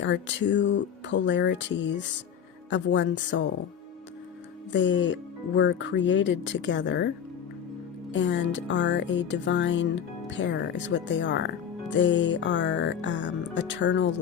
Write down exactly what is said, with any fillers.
are two polarities of one soul. They were created together and are a divine pair, is what they are. They are um, eternal